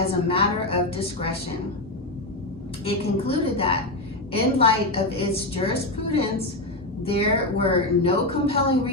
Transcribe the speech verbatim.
as a matter of discretion. It concluded that, in light of its jurisprudence, there were no compelling reasons